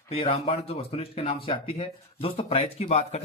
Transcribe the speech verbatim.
तो ये रामबाण जो वस्तुनिष्ठ के नाम से आती है। दोस्तों प्राइस की बात करते